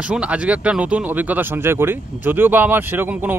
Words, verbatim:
আসুন আজকে একটা নতুন অভিজ্ঞতা সঞ্চয় করি, যদিও বা আমার সেরকম কোনো